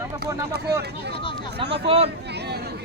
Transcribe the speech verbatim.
Number four, number four, number four.